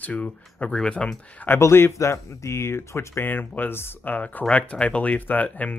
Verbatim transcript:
to agree with him. I believe that the Twitch ban was uh, correct. I believe that him